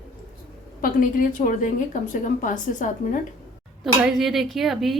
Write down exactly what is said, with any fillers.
पकने के लिए छोड़ देंगे कम से कम पाँच से सात मिनट। तो गाइस ये देखिए अभी